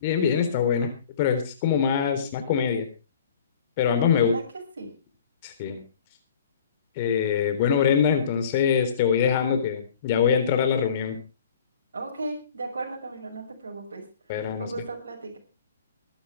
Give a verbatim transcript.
Bien, bien, está buena. Pero es como más, más comedia. Pero ambas me ¿Verdad gustan. que sí? Sí. Eh, bueno, Brenda, entonces te voy dejando que ya voy a entrar a la reunión. Ok, de acuerdo, Camilo, no te preocupes. Pero no Un sé. gusto platicar.